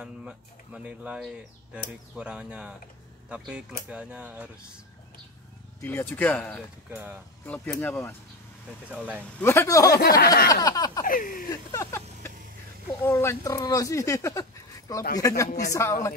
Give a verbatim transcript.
menilai dari kekurangannya, tapi kelebihannya harus dilihat juga. Dilihat juga. Kelebihannya apa, Mas? Saya bisa oleng. Waduh. Kok oleng terus sih? Kelebihannya bisa oleng.